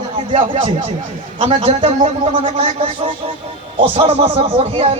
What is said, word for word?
दिया होछि हमें जते मुक्त माने काय करसु अषाढ़ मास बढ़िया